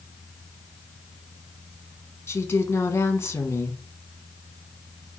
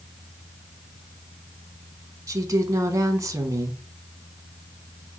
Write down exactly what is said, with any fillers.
She did not answer me.